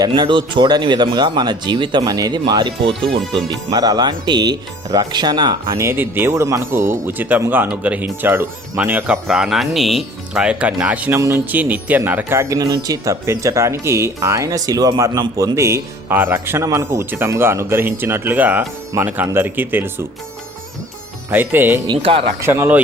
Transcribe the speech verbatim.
ఎన్నడూ చూడని విధంగా మన జీవితం అనేది మారిపోతూ ఉంటుంది. మరి అలాంటి రక్షణ అనేది దేవుడు మనకు ఉచితంగా అనుగ్రహించాడు. మన యొక్క ప్రాణాన్ని ఆ యొక్క నాశనం నుంచి, నిత్య నరకాగ్ని నుంచి తప్పించటానికి ఆయన శిలువ మరణం పొంది ఆ రక్షణ మనకు ఉచితంగా అనుగ్రహించినట్లుగా మనకు అందరికీ తెలుసు. అయితే ఇంకా రక్షణలో